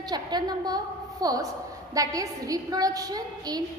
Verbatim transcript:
Chapter number first, that is reproduction in